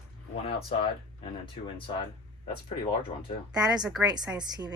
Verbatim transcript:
one outside and then two inside. That's a pretty large one too. That is a great size T V.